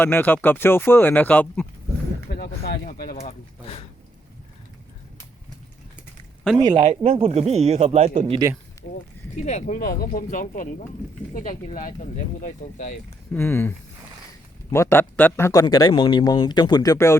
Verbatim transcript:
นะครับกับโชเฟอร์นะครับมันมีหลายแมงพุ่นกับมีอีกครับหลายต้นอยู่เด้ที่แรกผมบอกก็ผมสองต้นก็จะกินหลายต้นแล้วก็ได้สงใจอืมบ่ตัดตัดถ้าก่อนก็ได้มองนี่มองจังพุ่นจะไปเอา